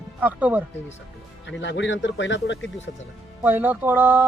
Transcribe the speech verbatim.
October तेवीस October. आणि लागवडीनंतर पहिला तोडा किती दिवसात झाला? पहिला तोडा